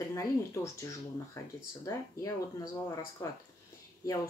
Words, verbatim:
адреналине тоже тяжело находиться, да. Я вот назвала расклад. Я